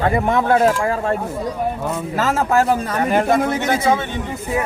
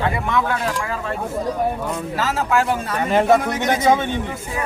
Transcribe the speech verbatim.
আগে মামলাটা পায়ার বাইক না না পাইবাম না আমি সবে নিব